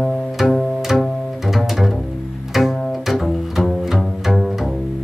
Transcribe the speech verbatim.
(no speech)